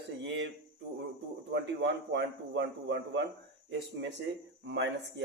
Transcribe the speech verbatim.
ये to to twenty one point two one two one two one इसमें से minus किया